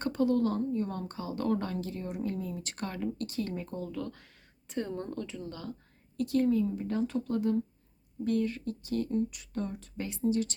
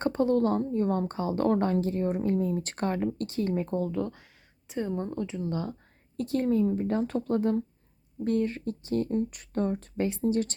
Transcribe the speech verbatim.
kapalı olan yuvam kaldı. Oradan giriyorum. İlmeğimi çıkardım. iki ilmek oldu. Tığımın ucunda. iki ilmeğimi birden topladım. bir, iki, üç, dört, beş zincir çektim.